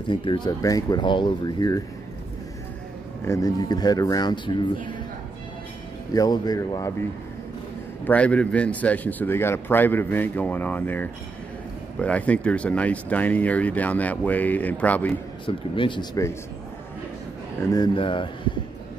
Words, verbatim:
I think there's a banquet hall over here, and then you can head around to the elevator lobby. Private event session, so they got a private event going on there. But I think there's a nice dining area down that way and probably some convention space. And then uh,